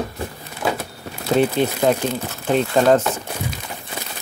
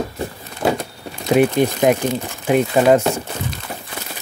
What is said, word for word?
three piece packing, three colors.